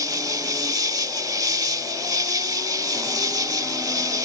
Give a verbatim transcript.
(no speech)